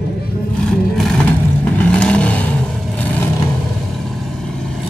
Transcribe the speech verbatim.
(no speech)